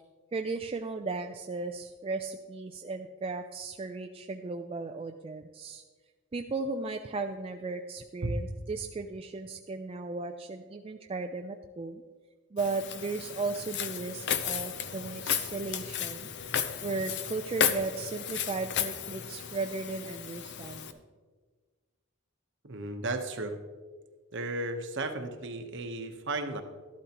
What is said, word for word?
Traditional dances, recipes, and crafts reach a global audience. People who might have never experienced these traditions can now watch and even try them at home. But there's also the risk of commercialization, where culture gets simplified for clicks rather than understanding. Mm, that's true. There's definitely a fine line.